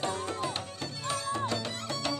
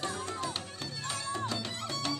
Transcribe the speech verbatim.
(no speech)